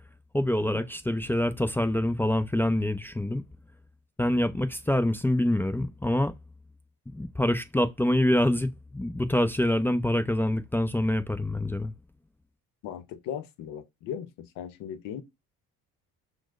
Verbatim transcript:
Hobi olarak işte bir şeyler tasarlarım falan filan diye düşündüm. Sen yapmak ister misin bilmiyorum ama paraşütle atlamayı birazcık bu tarz şeylerden para kazandıktan sonra yaparım bence ben. Mantıklı aslında bak biliyor musun? Sen şimdi deyin